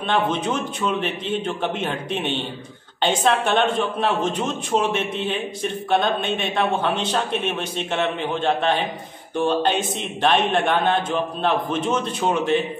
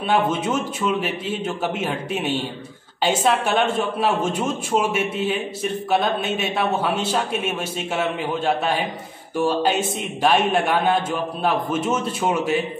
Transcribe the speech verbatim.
अपना वजूद छोड़ देती है, जो कभी हटती नहीं है। ऐसा कलर जो अपना वजूद छोड़ देती है, सिर्फ कलर नहीं रहता, वो हमेशा के लिए वैसे कलर में हो जाता है। तो ऐसी डाई लगाना जो अपना वजूद छोड़ दे,